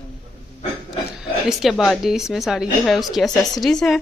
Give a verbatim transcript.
इसके बाद इसमें सारी जो है उसकी एसेसरीज है।